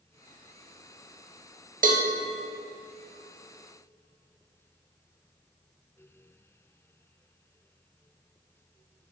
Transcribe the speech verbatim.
(no speech)